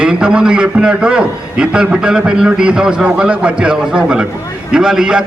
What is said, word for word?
ఇంతకుముందు చెప్పినట్టు ఇద్దరు బిడ్డల పెళ్లి ఈ సంవత్సరం ఒకళ్ళకు వచ్చే సంవత్సరం ఒకళ్ళకు ఇవాళ